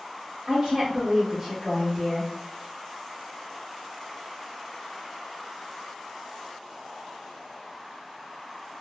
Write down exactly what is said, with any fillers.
I can't believe that you're going, dear.